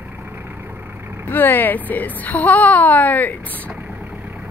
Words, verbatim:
This is hot.